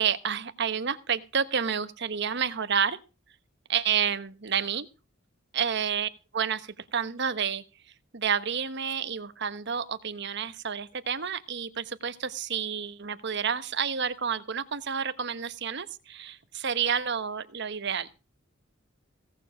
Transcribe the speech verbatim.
Eh, hay hay un aspecto que me gustaría mejorar, em, de mí. Eh, bueno, estoy tratando de de abrirme y buscando opiniones sobre este tema y, por supuesto, si me pudieras ayudar con algunos consejos o recomendaciones, sería lo lo ideal.